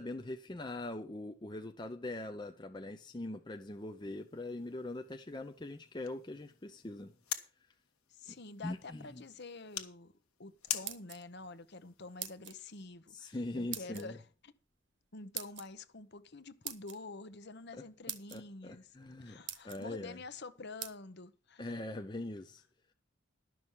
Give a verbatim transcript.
sabendo refinar o, o resultado dela, trabalhar em cima para desenvolver, para ir melhorando até chegar no que a gente quer, o que a gente precisa. Sim, dá até para dizer o, o tom, né? Não, olha, eu quero um tom mais agressivo, sim, eu quero sim. um tom mais com um pouquinho de pudor, dizendo nas entrelinhas, é, mordendo é. e assoprando. É, bem isso.